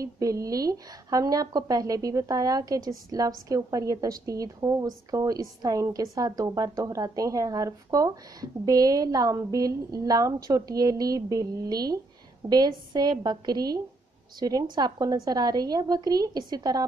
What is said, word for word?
बिल्ली। हमने आपको पहले भी बताया कि जिस लफ्ज़ के ऊपर ये तशदीद हो उसको इस साइन के साथ दो बार दोहराते हैं हर्फ को। बे लाम बिल, लाम छोटी ली बिल्ली, बे से बकरी। स्टूडेंट्स आपको नज़र आ रही है बकरी। इसी तरह